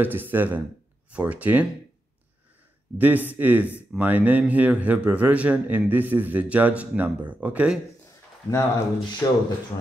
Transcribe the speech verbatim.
thirty-seven fourteen. This is my name here, Hebrew version, and this is the judge number. Okay, now I will show the